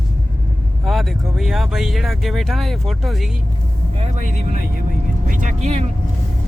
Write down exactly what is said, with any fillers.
ਆਹ ਦੇਖੋ ਬਈ, ਆਹ ਬਾਈ ਜਿਹੜਾ ਅੱਗੇ ਬੈਠਾ ਨਾ, ਇਹ ਫੋਟੋ ਸੀਗੀ, ਇਹ ਬਾਈ ਦੀ ਬਣਾਈ ਹੈ ਬਾਈ ਨੇ। ਬਾਈ ਚੱਕੀ ਇਹਨੂੰ